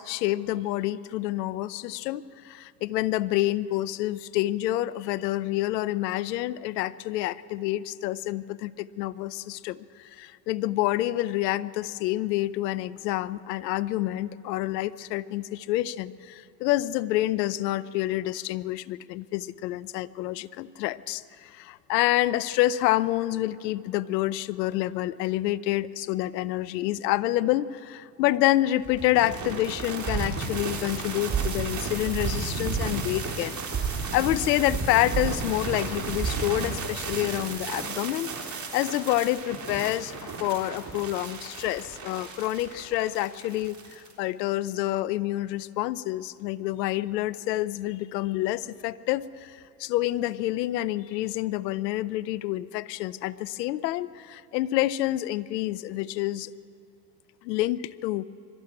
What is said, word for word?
shape the body through the nervous system. Like when the brain perceives danger, whether real or imagined, it actually activates the sympathetic nervous system. Like the body will react the same way to an exam, an argument, or a life threatening situation because the brain does not really distinguish between physical and psychological threats. And stress hormones will keep the blood sugar level elevated so that energy is available, but then repeated activation can actually contribute to the insulin resistance and weight gain. I would say that fat is more likely to be stored, especially around the abdomen, as the body prepares for a prolonged stress. Uh, chronic stress actually alters the immune responses, like the white blood cells will become less effective, slowing the healing and increasing the vulnerability to infections. At the same time, inflations increase, which is linked to